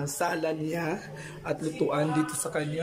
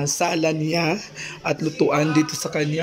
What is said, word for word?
sala niya at lutuan dito sa kanya.